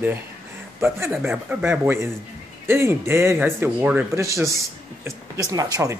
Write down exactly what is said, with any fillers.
Yeah, but man, that bad, that bad boy is, it ain't dead. I still water it, but it's just, it's just not Charlie